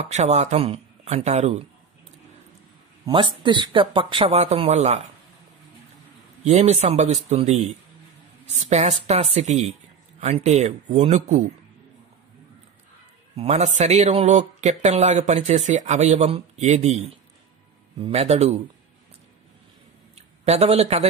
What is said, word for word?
పక్షవాతం అంటారు. మస్తిష్క పక్షవాతం వల్ల ఏమి సంభవిస్తుంది? స్పాస్టాసిటీ అంటే వణుకు. మన శరీరంలో కెప్టెన్ లాగా పనిచేసే అవయవం ఏది? మెదడు. పెదవులు కద